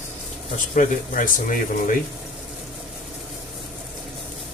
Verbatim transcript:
I spread it nice and evenly.